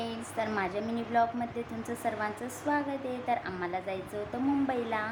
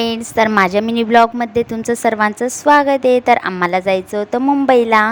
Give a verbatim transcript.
तर माझ्या मिनी ब्लॉगमध्ये तुमचं सर्वांचं स्वागत आहे। तर आम्हाला जायचं होतं मुंबईला।